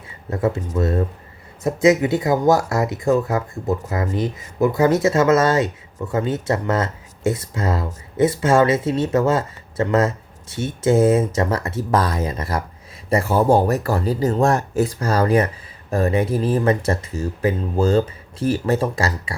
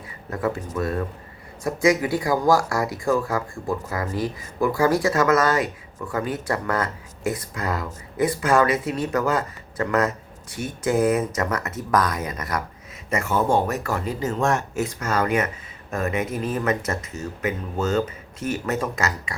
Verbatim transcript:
แล้วก็เป็น verb subject อยู่ที่คำว่า article ครับคือบทความนี้บทความนี้จะทำอะไรบทความนี้จะมา expound expound ในที่นี้แปลว่าจะมาชี้แจงจะมาอธิบายนะครับแต่ขอบอกไว้ก่อนนิดนึงว่า expound เนี่ยเอ่อในที่นี้มันจะถือเป็น verb ที่ไม่ต้องการกลับ